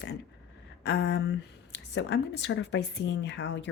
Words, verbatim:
Um, so I'm going to start off by seeing how your